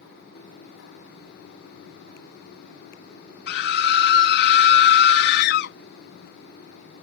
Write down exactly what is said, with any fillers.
(no speech)